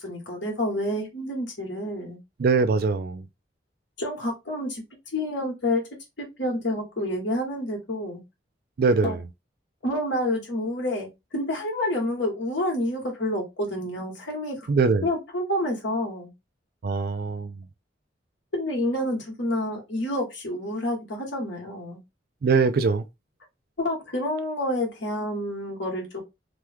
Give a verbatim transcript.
그니까 내가 왜 힘든지를 네 맞아요. 좀 가끔 지피티한테 챗지피티한테 가끔 얘기하는데도 막 네네. "어 나 요즘 우울해." 근데 할 말이 없는 거예요. 우울한 이유가 별로 없거든요. 삶이 그 네네. 그냥 평범해서. 아. 근데 인간은 누구나 이유 없이 우울하기도 하잖아요. 네 그죠. 뭔가 그런 거에 대한 거를 좀